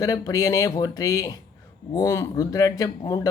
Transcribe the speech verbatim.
உத்தரப்பிரியனே போற்றி. ஓம் ருத்ராட்ச முண்ட